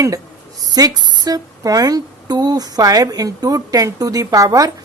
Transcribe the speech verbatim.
and six point two five into ten to the power